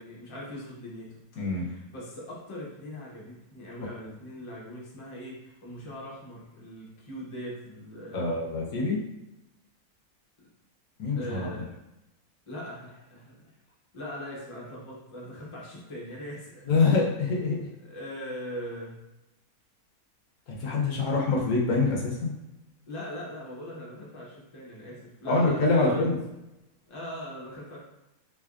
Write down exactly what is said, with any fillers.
مش عارف يظبط دنيته. امم بس اكتر اتنين عجبتني قوي، او الاتنين اللي عجبوني، اسمها ايه ام شعر احمر الكيوت ديت ال- آه فيبي. مين مش عارف. آه لا لا انا اسف، انا اتلخبطت، انا دخلت على الشيء التاني، انا اسف. آه كان في حد شعره احمر في بيج بانج اساسا؟ لا لا لا، بقول لك انا دخلت على الشيء التاني، انا اسف. لا اه انا لا بتكلم على اه فريندز. اه أنا دخلت